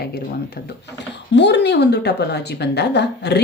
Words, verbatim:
ಆಗಿರುವಂಥದ್ದು. ಮೂರನೇ ಒಂದು ಟಪೋಲಾಜಿ ಬಂದಾಗ